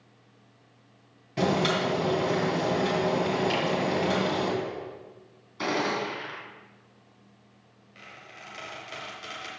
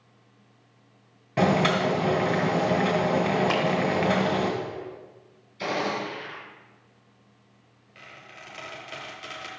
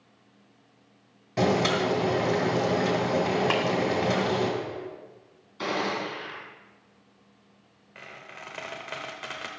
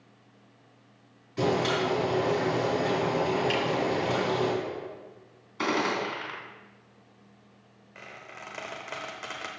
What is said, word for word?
(no speech)